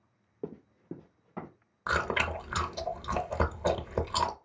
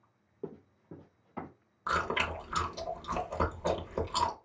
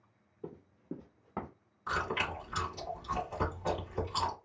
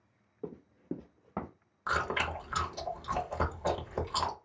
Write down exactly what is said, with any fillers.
(no speech)